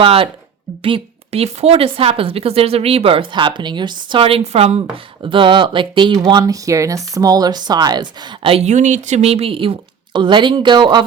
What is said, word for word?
But be, before this happens, because there's a rebirth happening, you're starting from the like day one here in a smaller size. Uh, you need to maybe letting go of